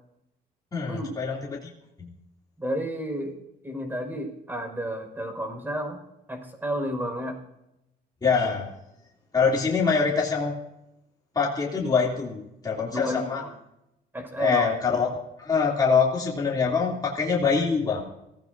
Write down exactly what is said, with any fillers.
Hmm, supaya dong tiba-tiba. Dari ini tadi ada Telkomsel, X L nih Bang ya. Ya, kalau di sini mayoritas yang pakai itu dua itu, Telkomsel Dua sama X L. eh kalau eh, kalau aku sebenarnya Bang pakainya Bayu Bang.